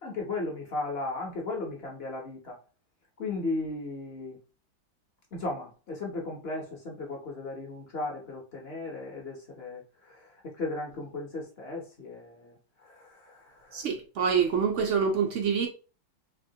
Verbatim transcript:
anche quello mi fa la, anche quello mi cambia la vita. Quindi, insomma, è sempre complesso, è sempre qualcosa da rinunciare per ottenere ed essere, e credere anche un po' in se stessi. E... Sì, poi comunque sono punti di vista